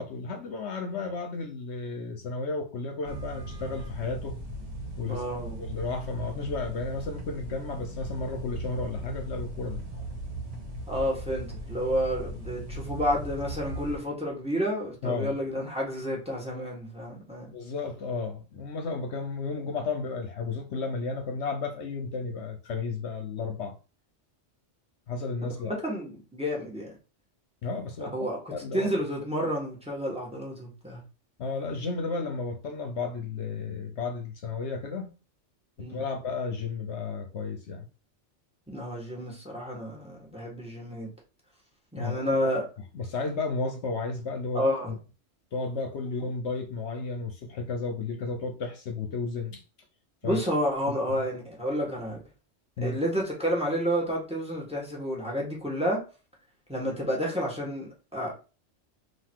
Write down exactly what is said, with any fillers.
طول لحد بقى ما عارف بقى بعد الثانويه والكليه كل واحد بقى اشتغل في حياته ولسه اه راح، فما عدناش بقى بقينا مثلا ممكن نتجمع بس مثلا مره كل شهر ولا حاجه تلعب الكوره دي. اه فهمتك، اللي هو بتشوفوا بعد مثلا كل فترة كبيرة، طب اه يلا يا جدعان حجز زي بتاع زمان، فاهم؟ آه. بالظبط اه. مثلا بقى كان يوم الجمعه طبعا بيبقى الحجوزات كلها مليانه، كنا بنلعب بقى في اي يوم تاني بقى، الخميس بقى الاربع، حسب طب الناس بقى. عامة جامد يعني. اه بس بطلنا هو كنت بقى. بتنزل وتتمرن وتشغل عضلات وبتاع. اه لا الجيم ده بقى لما بطلنا بعد ال بعد الثانويه كده كنت مم. بلعب بقى جيم بقى كويس يعني. لا هو الجيم الصراحة أنا بحب الجيم جدا، يعني اه أنا بس عايز بقى مواظبة، وعايز بقى اللي هو اه تقعد بقى كل يوم دايت معين، والصبح كذا وبالليل كذا، وتقعد تحسب وتوزن، فاهم؟ بص هو هو هو يعني هقول لك على حاجة. مم. اللي أنت بتتكلم عليه اللي هو تقعد توزن وتحسب والحاجات دي كلها، لما تبقى داخل عشان